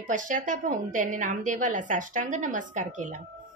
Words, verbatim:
पश्चाताप होऊन त्याने नामदेवाला साष्टांग नमस्कार केला.